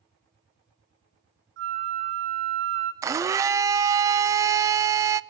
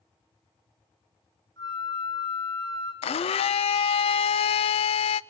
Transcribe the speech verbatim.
(no speech)